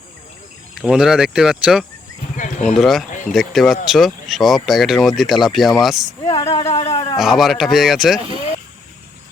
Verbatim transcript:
তো বন্ধুরা দেখতে পাচ্ছ বন্ধুরা দেখতে পাচ্ছ সব প্যাকেটের মধ্যে তেলাপিয়া মাছ। আবার একটা পেয়ে গেছে।